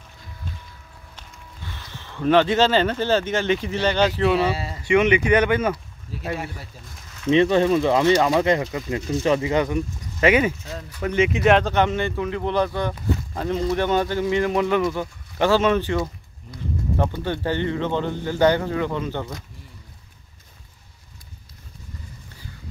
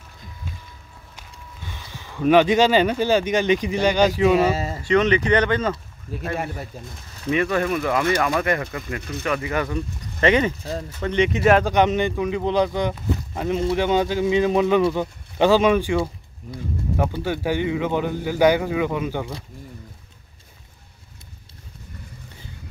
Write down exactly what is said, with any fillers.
न अधिकार नाही ना त्याला, अधिकार लेखी दिलाय का शिवून शिवून लेखी द्यायला पाहिजे ना. मी तो हे म्हणतो आम्ही आम्हाला काही हरकत नाही, तुमचा अधिकार असून आहे की नाही, पण लेखी द्यायचं काम नाही, तोंडी बोलायचं आणि मग उद्या म्हणायचं की मी म्हणलंच होतं कसं म्हणून शिव. आपण तर त्याची व्हिडिओ पाडून डायरेक्टच व्हिडिओ पाडून चालतो.